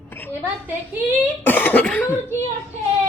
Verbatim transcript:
এবার দেখি কি ওঠে।